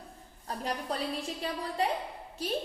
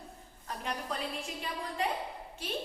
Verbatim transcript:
अब यहाँ पे कॉलिन नीचे क्या बोलता है कि